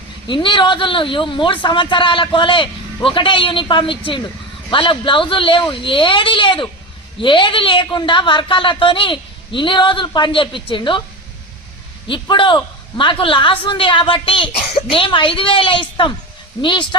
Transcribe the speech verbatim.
ఇన్ని రోజులు మూడు సంవత్సరాల కోలే ఒకటే యూనిఫామ్ ఇచ్చిండు, వాళ్ళకు బ్లౌజులు లేవు, ఏది లేదు, ఏది లేకుండా వర్కర్లతోని ఇన్ని రోజులు పని చేపించిండు. ఇప్పుడు మాకు లాస్ ఉంది కాబట్టి మేము ఐదు వేలే ఇస్తాం, మీ ఇష్టం